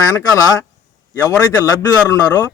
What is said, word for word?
వెనకాల ఎవరైతే లబ్ధిదారులు ఉన్నారో